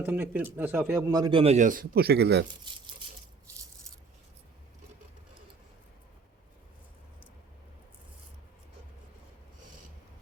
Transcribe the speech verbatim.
santimlik bir mesafeye bunları gömeceğiz. Bu şekilde.